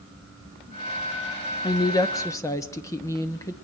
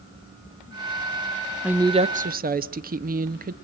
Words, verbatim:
I need exercise to keep me in good